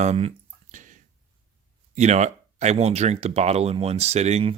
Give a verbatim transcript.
Um, you know, I won't drink the bottle in one sitting.